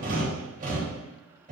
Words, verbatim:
(no speech)